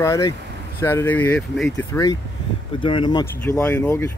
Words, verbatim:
Friday. Saturday we're here from eight to three. But during the months of July and August,